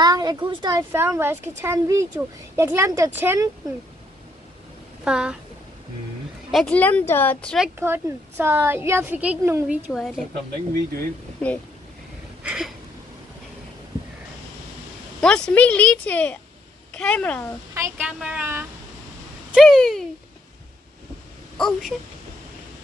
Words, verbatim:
Jeg kunne stå i færgen, hvor jeg skal tage en video. Jeg glemte at tænde den. Far. Mm. Jeg glemte at trykke på den, så jeg fik ikke nogen video af det. Så kom der ingen video ind? Nej. Mor, smil lige til kameraet. Hej kamera. Se! Oh shit.